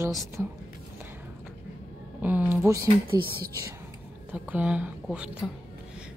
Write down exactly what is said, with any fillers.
Пожалуйста. восемь тысяч такая кофта.